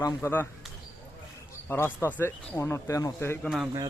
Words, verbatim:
राम कदा रास्ता से ओनोते नोते कना मैं